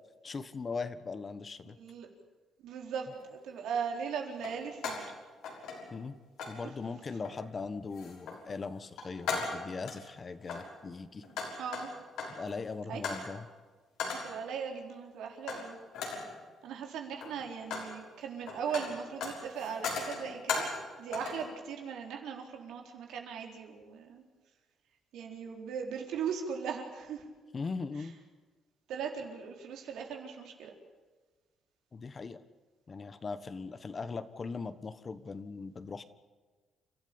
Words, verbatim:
تشوف مواهب بقى اللي عند الشباب. ل- بالظبط، تبقى ليلة من ليالي السهر. مم. وبرضه ممكن لو حد عنده آلة موسيقية برضه بيعزف حاجة يجي، اه، تبقى لايقة برضه مع ايوه، الجو. هتبقى لايقة جدا، هتبقى حلوة اوي. انا حاسة ان احنا يعني كان من الاول المفروض نتفق على حاجة زي كده. دي احلى بكتير من ان احنا نخرج نقعد في مكان عادي و يعني ب- بالفلوس كلها. مم. طلعت الب- الفلوس في الاخر مش مشكلة. دي حقيقة. يعني احنا في ال- في الأغلب كل ما بنخرج بن... بنروح